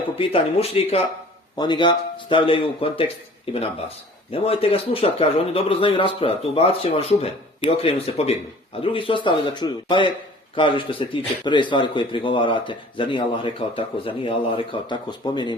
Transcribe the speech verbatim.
Po pitanju mušrika, oni ga stavljaju u kontekst Ibn Abbas. Nemojte ga slušati, kaže, oni dobro znaju raspravljati, ubacit će vam šubhe i okrenu se, pobjegnu. A drugi su ostali da čuju. Pa je, kaže, što se tiče prve stvari koje prigovarate, zar nije Allah rekao tako, zar nije Allah rekao tako, spomenim